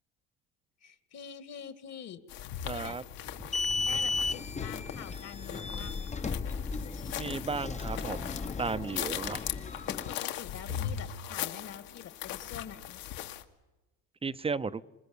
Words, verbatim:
พี่พี่พี่ครับได้แบบติดตามข่าวการเมืองบ้างไหมมีบ้างครับผมตามอยู่เนาะปกติแล้วพี่แบบถามได้ไหมว่าพี่แบบเป็นเสื้อไหนพี่เสื้อหมดทุก